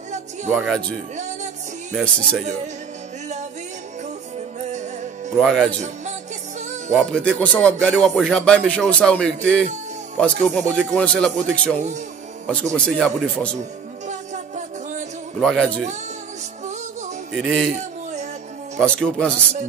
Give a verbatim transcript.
Gloire à Dieu. Merci Seigneur. Gloire à Dieu. Vous apprêtez comme ça, vous regardez, vous apprêtez jamais méchant ou ça, vous méritez. Parce que vous prenez, bon Dieu, connaissez la protection. Parce que vous Seigneur pour défense. Gloire à Dieu. Et parce que vous prenez